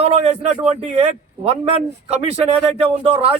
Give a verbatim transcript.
వేసినటువంటి ఏ one man commission ఏదైతే ఉందో రాజ